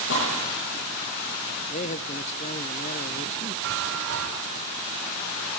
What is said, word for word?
They have been expanding the manor recently.